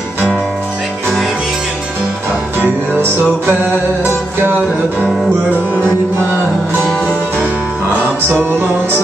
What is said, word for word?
Thank you, Dave Egan. I feel so bad, got a worried mind. I'm so lonesome.